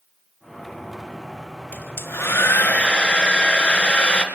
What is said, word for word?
(no speech)